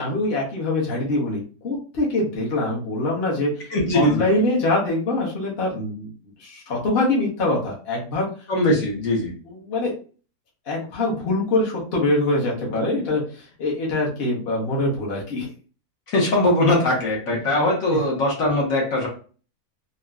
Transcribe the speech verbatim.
আমিও একইভাবে ছাড়ি দিয়ে বলি, "কোত্থেকে দেখলাম?" বললাম না যে জি, জি। অনলাইনে যা দেখবা আসলে তার উম শতভাগই মিথ্যা কথা। এক ভাগ কম বেশি। জি, জি। উম মানে এক ভাগ ভুল করে সত্য বের হয়ে যেতে পারে। এটা এ এটা আরকি বা মনের ভুল আরকি। সম্ভাবনা থাকে একটা, একটা হয়তো দশ টার মধ্যে একটা স